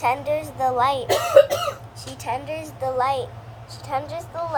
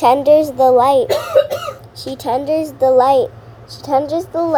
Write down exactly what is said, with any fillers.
tenders the light. She tenders the light. She tenders the light.